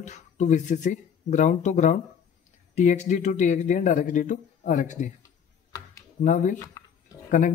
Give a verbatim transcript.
to V C C, ground to ground, T X D to T X D and R X D to R X D. Now we'll connect